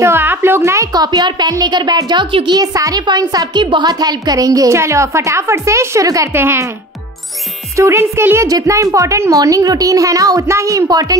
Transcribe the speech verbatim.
तो आप लोग ना एक कॉपी और पेन लेकर बैठ जाओ क्योंकि ये सारे पॉइंट्स आपकी बहुत हेल्प करेंगे। चलो फटाफट से शुरू करते हैं। स्टूडेंट्स के लिए जितना इम्पोर्टेंट मॉर्निंग रूटीन है ना, उतना ही इम्पोर्टेंट